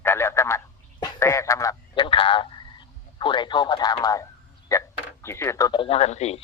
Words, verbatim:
กันแล้วแต่มันแต่สำหรับเงินขาผู้ใดโทรมาถามมาอยากสิซื้อตัวใดจังซั่นสิ